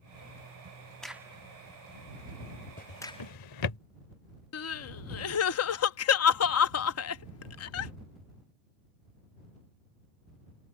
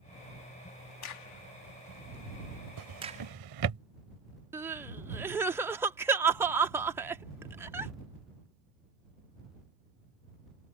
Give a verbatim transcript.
Oh, God.